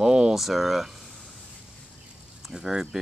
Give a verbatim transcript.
Moles are, uh, they're very big.